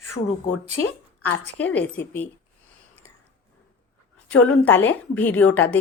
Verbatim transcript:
শুরু করছি আজকের রেসিপি। চলুন তাহলে ভিডিওটা দেখি।